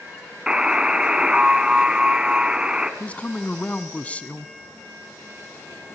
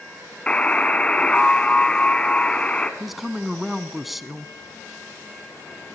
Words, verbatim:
He's coming around, Lucille.